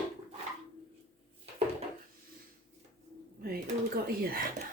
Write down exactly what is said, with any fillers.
Right, what have we got here then?